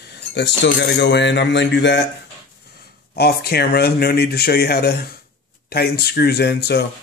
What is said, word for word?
That's still got to go in. I'm going to do that off camera. No need to show you how to tighten screws in. So